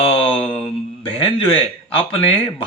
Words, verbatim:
बहन जो है अपने